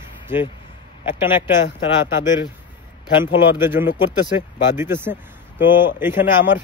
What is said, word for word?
যে একটা না একটা তারা তাদের ফ্যান ফলোয়ারদের জন্য করতেছে বা দিতেছে। তো এইখানে আমার